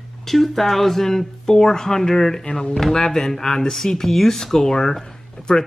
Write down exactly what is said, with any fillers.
two thousand four hundred eleven on the C P U score for a